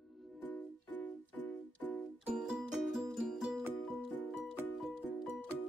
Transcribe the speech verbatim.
(no speech)